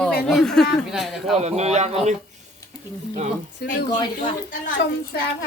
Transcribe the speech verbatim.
ไม่ได้เลยครับกินกินซื้อก้อยดีกว่าชมแซ่บ